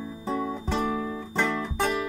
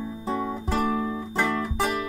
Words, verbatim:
(no speech)